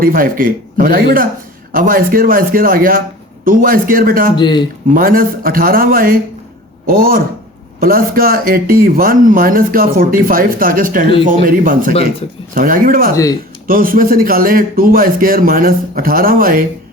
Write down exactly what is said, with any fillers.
Five के समझ आई बेटा। अब वाई स्क्वायर वाई स्क्वायर आ गया टू वाई स्क्वायर बेटा माइनस अठारह वाई और प्लस का इक्यासी माइनस का पैंतालीस ताकि स्टैंडर्ड फॉर्म मेरी बन सके, समझ आ गई बेटा बात। तो उसमें से निकालें टू वाई स्क्वायर माइनस अठारह वाई